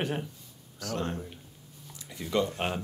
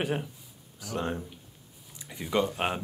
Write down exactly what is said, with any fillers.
Yeah. So, if you've got um,